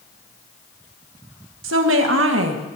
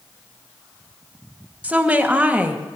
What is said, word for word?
So may I.